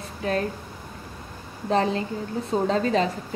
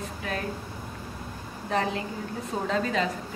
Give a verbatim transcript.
Sprite डालने के मतलब सोडा भी डाल सकते हैं।